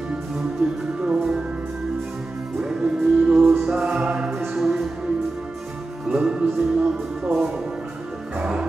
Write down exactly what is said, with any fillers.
Closing on the floor.